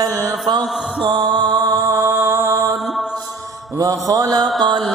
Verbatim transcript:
الفخار وخلق